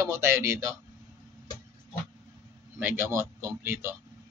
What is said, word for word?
Gamot tayo dito. May gamot, kompleto.